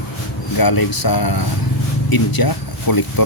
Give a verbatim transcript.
galing sa India, kolektor